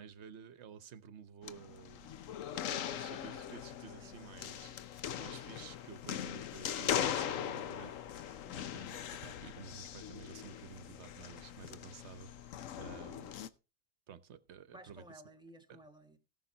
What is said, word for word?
mais velha, ela sempre me levou a ter certeza assim mais fixe que eu mais, mais avançada. Uh, pronto, uh, vais com ela, ias com ela aí.